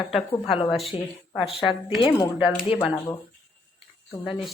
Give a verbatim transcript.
শাকটা খুব ভালোবাসি। পাট শাক দিয়ে মুগ ডাল দিয়ে বানাবো, তোমরা